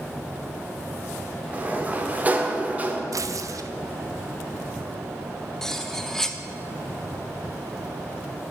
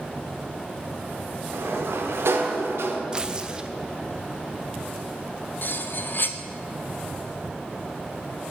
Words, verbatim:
(no speech)